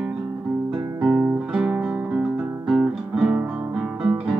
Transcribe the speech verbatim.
(no speech)